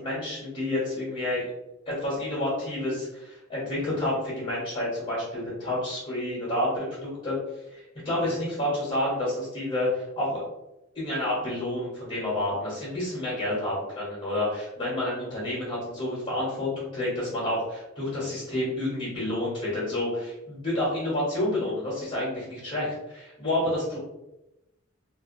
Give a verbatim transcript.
Menschen, die jetzt irgendwie ei etwas Innovatives entwickelt haben für die Menschheit, zum Beispiel den Touchscreen oder andere Produkte. Ich glaube, es ist nicht falsch zu sagen, dass das diese auch irgendeine Art Belohnung von dem erwarten, dass sie 'n bisschen mehr Geld haben können oder wenn man ein Unternehmen hat und so viel Verantwortung trägt, dass man auch durch das System irgendwie belohnt wird. Denn so wird auch Innovation belohnt und das ist eigentlich nicht schlecht. Wo aber das Pro